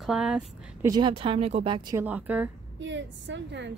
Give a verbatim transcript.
class, did you have time to go back to your locker? Yeah, sometimes.